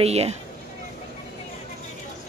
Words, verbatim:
रही है।